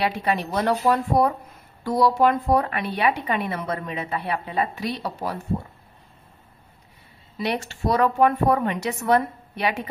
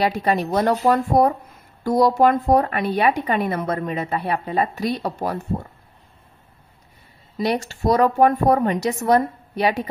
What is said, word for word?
या ठिकाणी one upon four, two upon four आणि या ठिकाणी नंबर मिळत आहे आपल्याला three upon four. Next four upon four म्हणजेच वन, या ठिकाणी